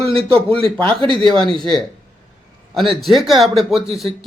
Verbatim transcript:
ફૂલની તો ફૂલની પાંખડી દેવાની છે અને જે કાંઈ આપણે પહોંચી શકીએ